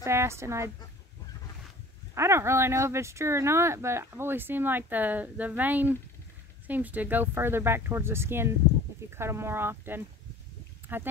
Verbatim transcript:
fast, and I I don't really know if it's true or not, but I've always seemed like the, the vein seems to go further back towards the skin if you cut them more often. I think